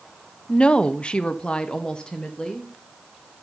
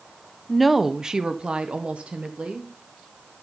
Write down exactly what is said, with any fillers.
"No," she replied almost timidly.